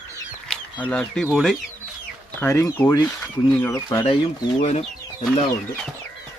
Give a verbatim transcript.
നല്ല അടിപൊളി കരിങ്കോഴി കുഞ്ഞുങ്ങൾ, പെടയും പൂവനും എല്ലാം ഉണ്ട്.